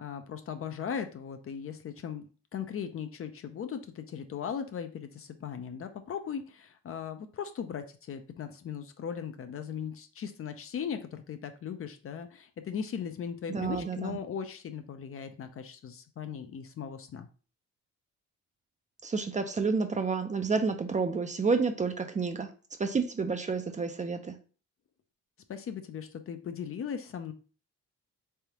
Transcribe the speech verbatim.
а, просто обожает. Вот, и если чем конкретнее, четче будут вот эти ритуалы твои перед засыпанием, да, попробуй а, вот просто убрать эти пятнадцать минут скроллинга, да, заменить чисто на чтение, которое ты и так любишь, да. Это не сильно изменит твои Да, привычки, да-да. но очень сильно повлияет на качество засыпания и самого сна. Слушай, ты абсолютно права. Обязательно попробую. Сегодня только книга. Спасибо тебе большое за твои советы. Спасибо тебе, что ты поделилась со мной.